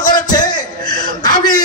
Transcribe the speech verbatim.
করেছে। আমি